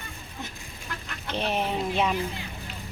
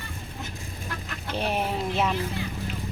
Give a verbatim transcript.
แกงยำ